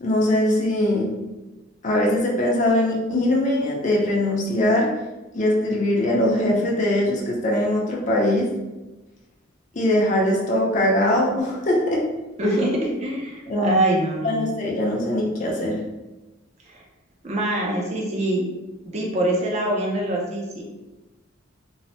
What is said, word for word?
No sé si a veces he pensado en irme, de renunciar y escribirle a los jefes de ellos que están en otro país y dejarles todo cagado. No, Ay, no, ya no no. sé, ya no sé ni qué hacer. Mae, sí, sí. Di por ese lado, viéndolo así, sí.